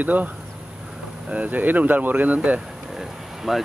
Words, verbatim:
도 제가 이름 잘 모르겠는데